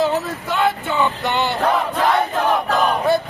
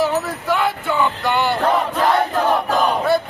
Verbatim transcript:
জবাব দাও।